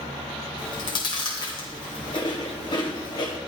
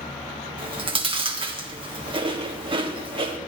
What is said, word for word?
(no speech)